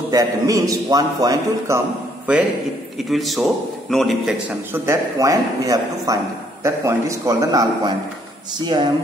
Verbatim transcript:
that means one point will come where it, it will show no deflection. So that point we have to find. That point is called the null point. See, I am